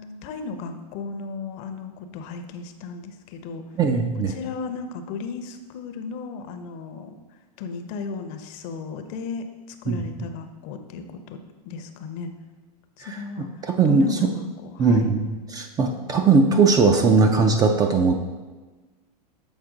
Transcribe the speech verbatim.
タイの学校のあのことを拝見したんですけど、えこちえ、らはなんかグリーンスクールの、あのと似たような思想で作られたうん。学校っていうことですかね。こちらは多分、どのようなそ、学校、はい。うん。まあ、多分当初はそんな感じだったと思